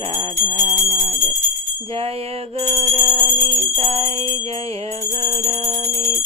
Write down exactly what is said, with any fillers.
राधानाथ। जय गुरु निताई, जय गुरु निताई।